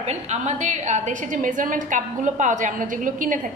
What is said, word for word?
আমাদের দেশে যে মেজারমেন্ট কাপগুলো পাওয়া যায় আমরা যেগুলো কিনে থাকি